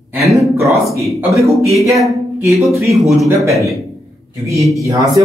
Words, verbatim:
n cross k। अब देखो k क्या है, k तो थ्री हो चुका है पहले, क्योंकि यहां से